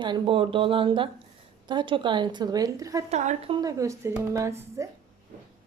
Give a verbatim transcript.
Yani bordo olan da daha çok ayrıntılı bellidir. Hatta arkamı da göstereyim ben size.